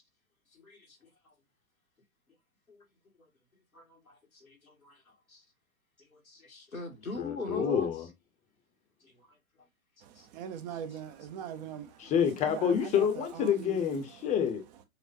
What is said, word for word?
three to twelve. forty-four, the fifth round by the Cleveland Browns. The duel. And it's not even, it's not even. Shit, Capo, you should have went to the game. Shit.